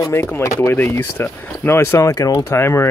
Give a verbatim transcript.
Make them like the way they used to. No, I sound like an old timer.